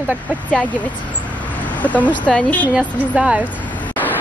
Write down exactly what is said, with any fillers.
так подтягивать, потому что они с меня слезают.